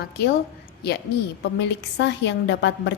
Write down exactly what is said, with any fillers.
wakil, yakni pemilik sah yang dapat bertindak